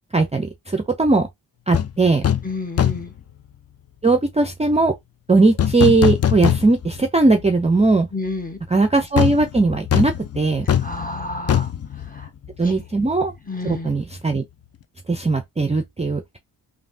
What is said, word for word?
書いたりすることもあって、うんうん、曜日としても土日を休みってしてたんだけれども、うん、なかなかそういうわけにはいかなくて、あ土日も仕事にしたりしてしまっているっていう